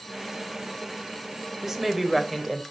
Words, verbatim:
This may be reckoned an